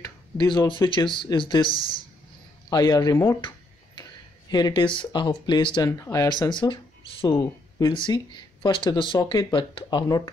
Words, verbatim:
these all switches is this I R remote. Here it is, I have placed an I R sensor. So we'll see first the socket, but I have not